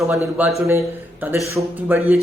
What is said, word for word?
লোকসভা নির্বাচনে তাদের শক্তি বাড়িয়েছে।